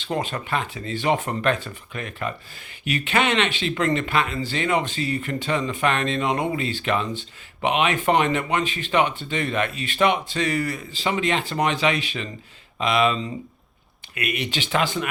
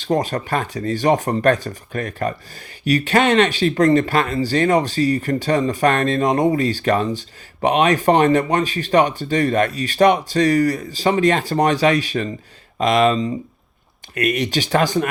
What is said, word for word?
squatter pattern is often better for clear coat. You can actually bring the patterns in. Obviously you can turn the fan in on all these guns, but I find that once you start to do that, you start to, some of the atomization, um, it just doesn't